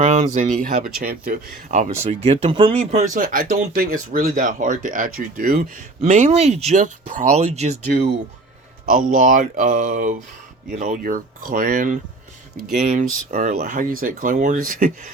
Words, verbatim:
rounds, then you have a chance to obviously get them. For me personally, I don't think it's really that hard to actually do. Mainly just probably just do a lot of, you know, your clan games, or like, how do you say, Clan Wars?